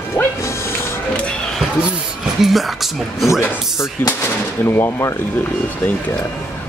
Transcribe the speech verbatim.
What? This is maximum reps. Turkey in Walmart is it? Thank God.